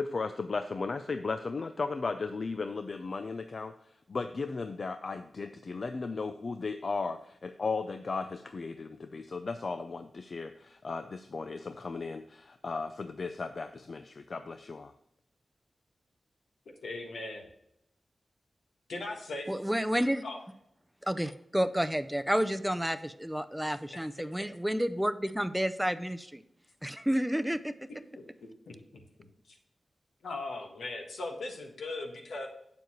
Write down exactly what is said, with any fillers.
for us to bless them. When I say bless them, I'm not talking about just leaving a little bit of money in the account, but giving them their identity, letting them know who they are and all that God has created them to be. So that's all I wanted to share uh, this morning as I'm coming in uh, for the Bedside Baptist Ministry. God bless you all. Amen. Can I say? When, when did? Oh. Okay, go go ahead, Derek. I was just gonna laugh at laugh at Sean and say, when when did work become Bedside Ministry? Oh man, so this is good because